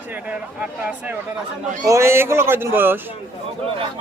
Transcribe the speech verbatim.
ও এগুলো কয়দিন বয়স?